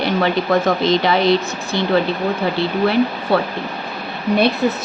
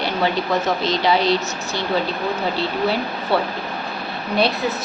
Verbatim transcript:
and multiples of eight are eight, sixteen, twenty-four, thirty-two and forty. Next